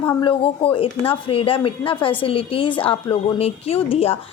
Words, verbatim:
हम लोगों को इतना फ्रीडम, इतना फैसिलिटीज़ आप लोगों ने क्यों दिया?